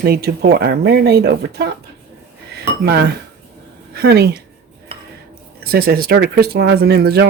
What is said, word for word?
Need to pour our marinade over top. My honey, since it has started crystallizing in the jar,